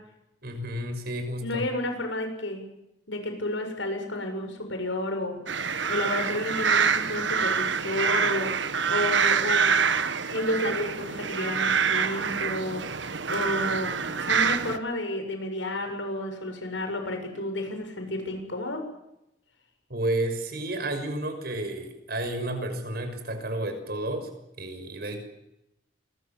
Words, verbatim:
Ujú, sí, ¿No hay justo. alguna forma de que, de que tú lo escales con algún superior o el laboratorio no tiene algún tipo de supervisor o, o, o ellos la tienen que llevar más tiempo o, o sea, no hay forma de, de mediarlo, de solucionarlo para que tú dejes de sentirte incómodo? Pues sí, hay uno que hay una persona que está a cargo de todos y de